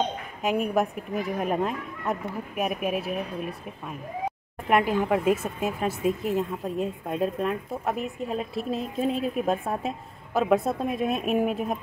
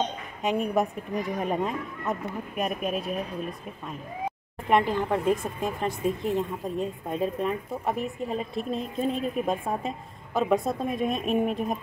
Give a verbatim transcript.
Hanging basket में जो है लगाएं और बहुत प्यारे प्यारे जो है फूल इस पर पाएँ। प्लांट यहाँ पर देख सकते हैं फ्रेंड्स, देखिए यहाँ पर ये स्पाइडर प्लांट। तो अभी इसकी हालत ठीक नहीं है, क्यों नहीं, क्योंकि बरसात है और बरसातों में जो है इनमें जो है